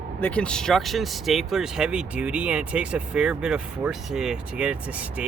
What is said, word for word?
The construction stapler is heavy duty and it takes a fair bit of force to, to get it to staple.